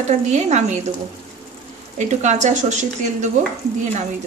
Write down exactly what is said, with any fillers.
এটা দিয়ে নামিয়ে দেবো। একটু কাঁচা সর্ষের তেল দেবো, দিয়ে নামিয়ে দেবো।